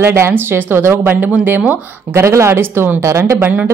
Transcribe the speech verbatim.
అలా డాన్స్ చేస్తూ ఒక బండి ముందేమో గరగలు ఆడిస్తూ ఉంటారు. అంటే బండి ఉంటే